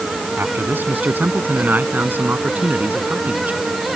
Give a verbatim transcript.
After this, Mister Templeton and I found some opportunity to help each other.